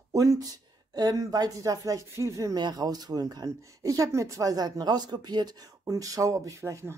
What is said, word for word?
und ähm, weil sie da vielleicht viel, viel mehr rausholen kann. Ich habe mir zwei Seiten rauskopiert und schaue, ob ich vielleicht noch